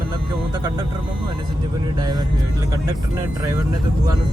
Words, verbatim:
મતલબ કે હું તો કંડક્ટરમાં છું અને સંજયભાઈ ડ્રાઈવર છું એટલે કંડક્ટરને ડ્રાઈવરને તો દુવાનું